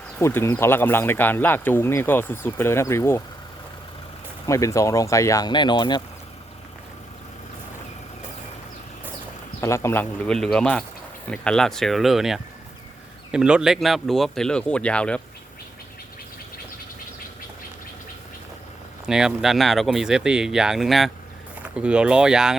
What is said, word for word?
พูดถึงพละกำลังในการลากจูงนี่ก็สุดๆไปเลยนะรีโวไม่เป็นสองรองใครอย่างแน่นอนครับพละกำลังเหลือๆมากในการลากเทรลเลอร์เนี่ยนี่มันรถเล็กนะครับดูครับเทรลเลอร์โคตรยาวเลยครับนี่ครับด้านหน้าเราก็มีเซฟตี้อย่างหนึ่งนะก็คือเอาล้อยาง